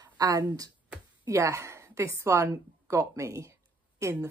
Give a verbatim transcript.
And yeah, this one got me in the